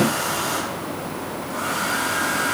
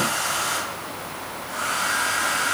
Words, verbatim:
(no speech)